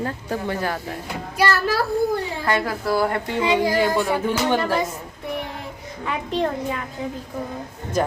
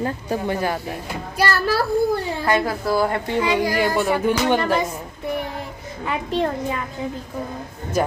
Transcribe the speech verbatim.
ना तब मजा आता है. काय करतो हॅपी होली बोलो धुली बंद है. हैप्पी होली आप सभी को.